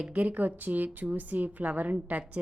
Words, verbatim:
దగ్గరికి వచ్చి చూసి ఫ్లవర్ని టచ్